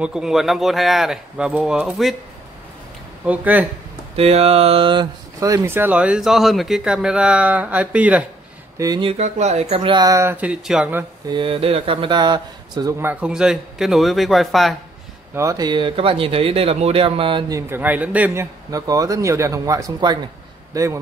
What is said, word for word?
một cùng năm vôn hai A này và bộ ốc vít. Ok, thì uh, sau đây mình sẽ nói rõ hơn về cái camera i pê này. Thì như các loại camera trên thị trường thôi, thì đây là camera sử dụng mạng không dây kết nối với wifi. Đó, thì các bạn nhìn thấy đây là modem nhìn cả ngày lẫn đêm nhé. Nó có rất nhiều đèn hồng ngoại xung quanh này. Đây một